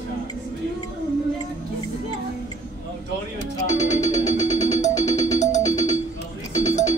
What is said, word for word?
Oh, don't even talk like that.